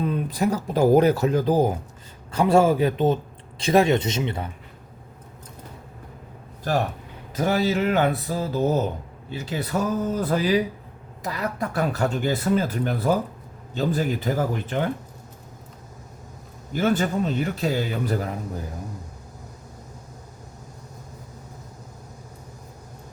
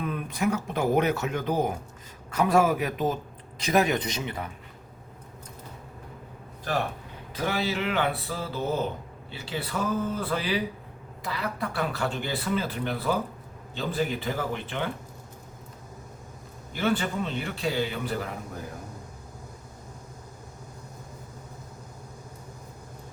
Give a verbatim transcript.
생각보다 오래 걸려도 감사하게 또 기다려 주십니다. 자, 드라이를 안 써도 이렇게 서서히 딱딱한 가죽에 스며들면서 염색이 돼가고 있죠. 이런 제품은 이렇게 염색을 하는 거예요.